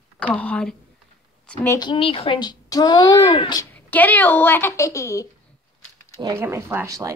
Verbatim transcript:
God, it's making me cringe. Don't get it away. Yeah, I get my flashlight.